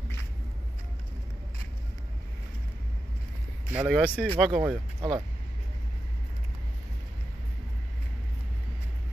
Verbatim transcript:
Mais legal esse vagão aí, olha lá.